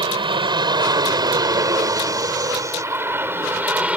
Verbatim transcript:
(no speech)